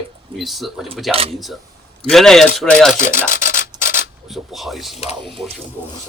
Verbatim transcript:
女士，我就不讲名字，原来也出来要选的。我说不好意思吧，我波雄公司